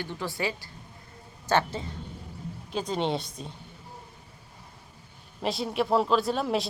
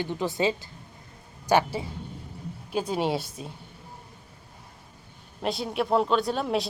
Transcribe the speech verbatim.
দুটো সেট চারটে কেচে নিয়ে এসেছি। মেশিনকে ফোন করেছিলাম, মেশিন